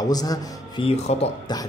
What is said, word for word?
عاوزها في خطأ تحديد.